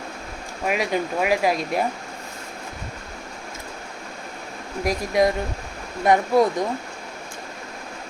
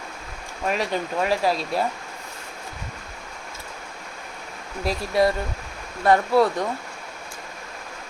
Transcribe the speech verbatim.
ಒಳ್ಳೆದುಂಟು, ಒಳ್ಳೆಯದಾಗಿದೆ. ಬೇಕಿದ್ದವರು ಬರ್ಬೋದು.